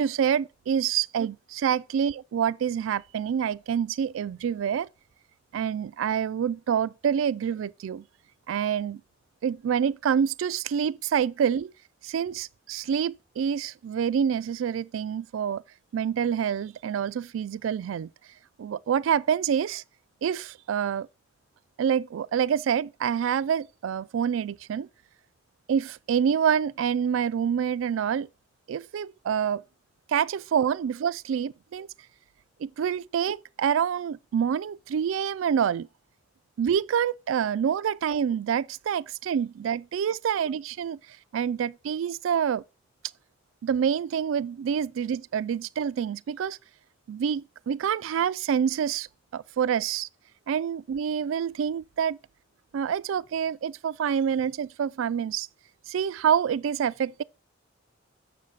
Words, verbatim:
You said is exactly what is happening. I can see everywhere, and I would totally agree with you. And it, when it comes to sleep cycle, since sleep is very necessary thing for mental health and also physical health, wh- what happens is if uh, like like I said, I have a uh, phone addiction. If anyone and my roommate and all, if we uh, catch a phone before sleep, means it will take around morning three a m and all. We can't uh, know the time. That's the extent, that is the addiction, and that is the the main thing with these digi- uh, digital things, because we we can't have senses uh, for us, and we will think that uh, it's okay, it's for five minutes, it's for five minutes. See how it is affecting.